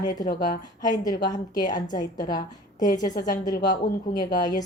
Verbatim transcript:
안에 들어가 하인들과 함께 앉아 있더라. 대제사장들과 온 궁예가